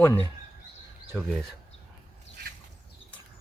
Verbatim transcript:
먹었네 저기에서.